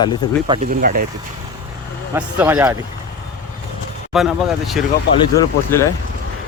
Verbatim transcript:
आली सगळी पाठीतून गाड्या येतात, मस्त मजा आली. पण बघा आता शिरगाव कॉलेजवर पोचलेलं आहे.